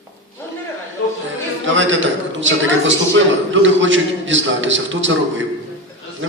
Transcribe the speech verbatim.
Давайте так, все-таки поступило. Люди хочуть дізнатися, хто це робив.